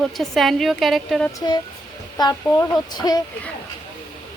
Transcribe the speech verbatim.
হচ্ছে স্যান্ড্রিও ক্যারেক্টার আছে, তারপর হচ্ছে